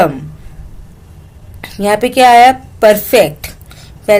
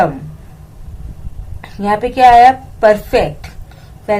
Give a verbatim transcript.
यहाँ पे क्या आया, परफेक्ट।